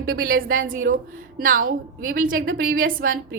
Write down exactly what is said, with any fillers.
to be less than zero. Now we will check the previous one.